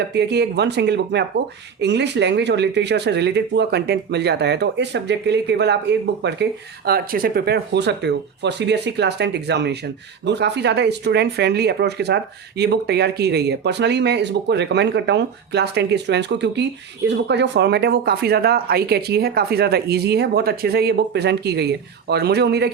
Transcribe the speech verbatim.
लगती है कि एक वन सिंगल बुक में आपको इंग्लिश लैंग्वेज और लिटरेचर से रिलेटेड पूरा कंटेंट मिल जाता है। तो इस सब्जेक्ट के लिए केवल आप एक बुक पढ़ के अच्छे से प्रिपेयर हो सकते हो for CBSE class tenth examination. दो काफ़ी ज़्यादा स्टूडेंट फ्रेंडली अप्रोच के साथ ये बुक तैयार की गई है। पर्सनली मैं इस बुक को रिकमेंड करता हूँ क्लास टेंथ के स्टूडेंट्स को, क्योंकि इस बुक का जो फॉर्मेट है वो काफ़ी ज़्यादा आई कैची है, काफ़ी ज़्यादा ईजी है, बहुत अच्छे से ये बुक प्रेजेंट की गई है और मुझे उम्मीद है